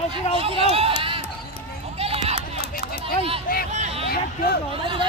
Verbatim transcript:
Đi đâu đi đâu. Hey,